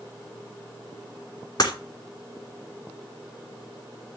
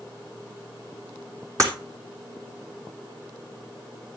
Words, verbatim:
(no speech)